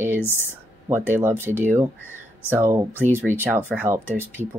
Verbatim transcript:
is what they love to do. So please reach out for help. There's people